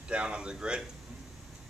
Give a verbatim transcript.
down on the grid.